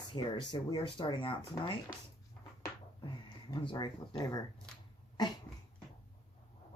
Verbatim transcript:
here. So we are starting out tonight. I'm sorry, I flipped over.